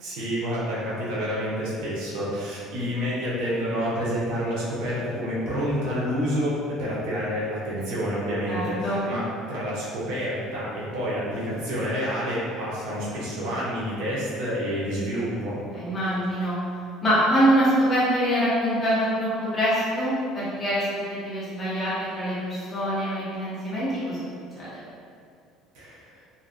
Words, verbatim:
Sì, guarda, capita veramente spesso. I media tendono a presentare una scoperta come pronta all'uso per attirare l'attenzione, ovviamente, Certo. ma tra la scoperta e poi l'applicazione reale passano spesso anni di test e di sviluppo. Eh, immagino. Ma quando una scoperta viene raccontata troppo presto per creare aspettative sbagliate tra le persone o nei finanziamenti, cosa succede?